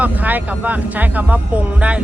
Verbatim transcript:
ก็คล้ายกับว่าใช้คำว่าปรุงได้